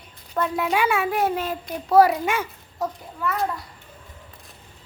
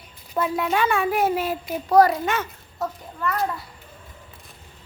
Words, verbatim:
பண்ணலன்னா நான் வந்து நேற்று போகிறேன்னா ஓகே வாடா.